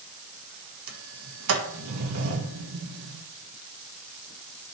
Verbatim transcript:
(no speech)